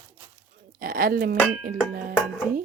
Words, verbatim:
اقل من دي